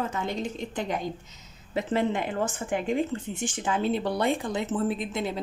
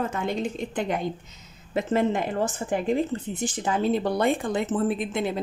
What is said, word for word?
هتعالج لك التجاعيد. بتمنى الوصفه تعجبك، ما تنسيش تدعميني باللايك، اللايك مهم جدا يا بنات.